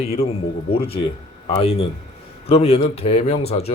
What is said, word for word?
이름은 뭐고 모르지. 아이는. 그러면 얘는 대명사죠.